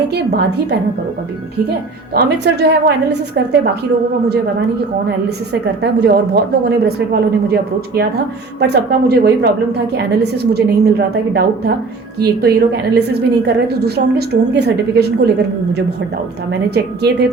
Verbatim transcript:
के बाद ही पहना करो कभी भी, ठीक है। तो अमित सर जो है वो एनालिसिस करते हैं, बाकी लोगों का मुझे पता नहीं कि कौन एनालिसिस से करता है। मुझे और बहुत लोगों ने, ब्रेसलेट वालों ने मुझे अप्रोच किया था, बट सबका मुझे वही प्रॉब्लम था कि एनालिसिस मुझे नहीं मिल रहा था, कि डाउट था कि एक तो ये लोग एनालिसिस भी नहीं कर रहे, तो दूसरा उनके स्टोन के सर्टिफिकेशन को लेकर मुझे बहुत डाउट था। मैंने चेक किए थे